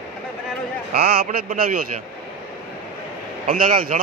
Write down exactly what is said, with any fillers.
હા આપણે જ બનાવ્યો છે. અમને કાંઈક જણાવો.